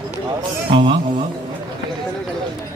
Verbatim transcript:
好啊，好啊。